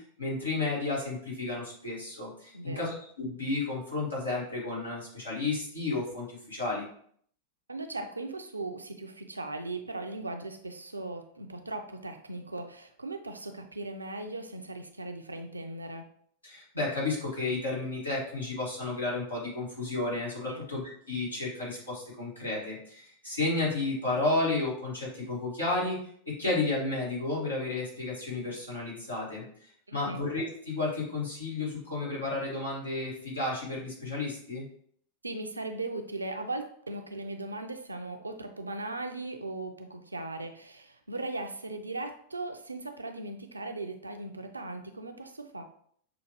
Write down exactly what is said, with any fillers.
mentre i media semplificano spesso. In caso Vero. di dubbi, confronta sempre con specialisti o fonti ufficiali. Quando cerco info su siti ufficiali, però il linguaggio è spesso un po' troppo tecnico, come posso capire meglio senza rischiare di fraintendere? Beh, capisco che i termini tecnici possano creare un po' di confusione, soprattutto per chi cerca risposte concrete. Segnati parole o concetti poco chiari e chiedili al medico per avere spiegazioni personalizzate. Ma Mhm. vorresti qualche consiglio su come preparare domande efficaci per gli specialisti? Sì, mi sarebbe utile. A volte temo che le mie domande siano o troppo banali o poco chiare. Vorrei essere diretto senza però dimenticare dei dettagli importanti. Come posso fare?